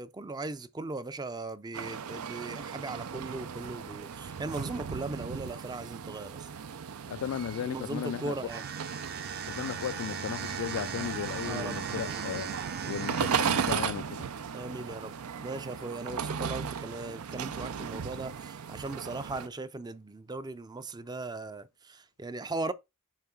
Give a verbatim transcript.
كله عايز كله يا باشا بي... بي... حاجة على كله وكله بي... هي المنظومة كلها من أولها لآخرها عايزين تغير أصلا. أتمنى ذلك، منظومة الكورة يعني. أتمنى في وقت إن التنافس يرجع تاني زي الأول على الفرق والمنافسة. آمين يا رب. ماشي يا أخويا، أنا مبسوط والله إنت اتكلمت معاك في الموضوع ده، عشان بصراحة أنا شايف إن الدوري المصري ده يعني حوار